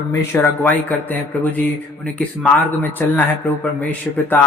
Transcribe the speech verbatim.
परमेश्वर अगुवाई करते हैं प्रभु जी, उन्हें किस मार्ग में चलना है प्रभु परमेश्वर पिता